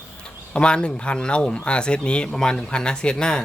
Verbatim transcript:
ประมาณ หนึ่งพัน นะผมอ่าเซตนี้ประมาณ หนึ่งพัน นะเซตหน้า